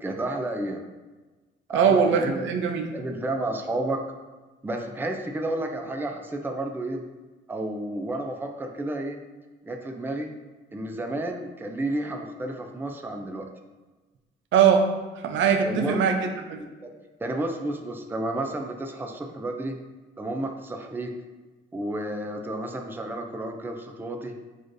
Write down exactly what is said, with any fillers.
كانت احلى ايام. اه والله كانت ايام جميله. تقابل فيها مع اصحابك، بس تحس كده. اقول لك على حاجه حسيتها برضو ايه، او وانا بفكر كده ايه، جت في دماغي ان زمان كان ليه ريحه مختلفه في مصر عن دلوقتي. اه معاك، اتفق والله. معاك جدا في كده. يعني بص بص بص لما مثلا بتصحى الصبح بدري، لما امك تصحيك وتبقى مثلا مشغله قرآن كده بصوت واطي،